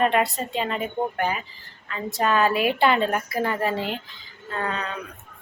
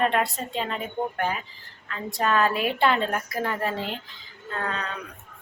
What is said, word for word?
ರಡ್ಡ್ ಸರ್ತಿ ಆ ನಡೆ ಪೋಪೆ ಅಂಚ ಲೇಟ್ ಆಂಡ್ ಲಕ್ಕುನಗನೆ